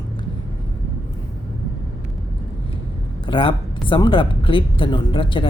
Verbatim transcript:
ครับสำหรับคลิปถนนรัชดา